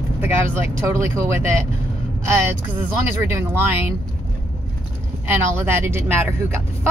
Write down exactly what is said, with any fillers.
The guy was like totally cool with it. Uh, it's because as long as we're doing the line and all of that, it didn't matter who got the